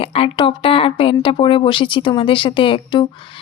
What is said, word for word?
আর টপটা আর প্যান্টটা পরে বসেছি তোমাদের সাথে একটু